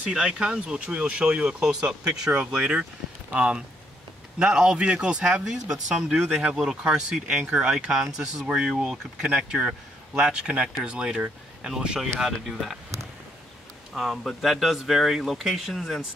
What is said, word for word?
seat icons, which we will show you a close-up picture of later. Um, not all vehicles have these, but some do. They have little car seat anchor icons. This is where you will connect your latch connectors later, and we'll show you how to do that. Um, but that does vary locations and